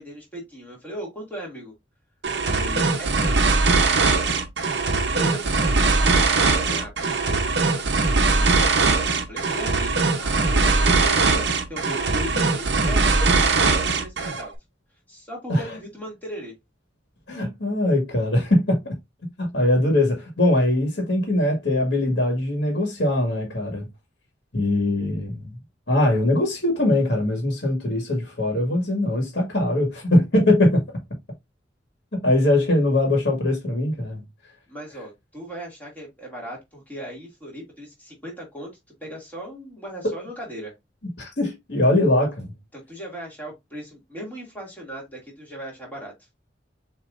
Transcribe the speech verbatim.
vendendo espetinho. Eu falei, ô, quanto é, amigo? Só porque ele viu tomando tererê. Ai, cara. Aí é dureza. Bom, aí você tem que, né, ter a habilidade de negociar, né, cara? E... Ah, eu negocio também, cara. Mesmo sendo turista de fora, eu vou dizer, não, isso tá caro. Aí você acha que ele não vai abaixar o preço pra mim, cara? Mas, ó, tu vai achar que é, é barato, porque aí em Floripa, tu disse que cinquenta conto, tu pega só um guarda-sol e uma cadeira. E olhe lá, cara. Então tu já vai achar o preço, mesmo inflacionado daqui, tu já vai achar barato.